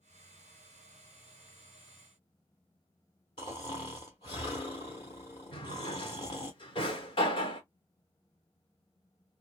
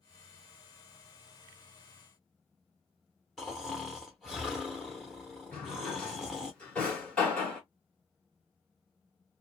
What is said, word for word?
(no speech)